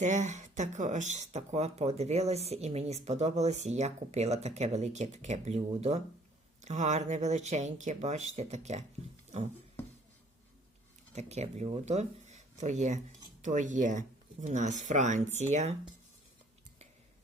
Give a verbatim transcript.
Те також тако подивилася і мені сподобалося, і я купила таке велике таке блюдо. Гарне, величеньке, бачите, таке. О. Таке блюдо. То є, то є в нас Франція.